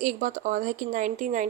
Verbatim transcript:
एक बात और है कि नाइनटीन नाइंटी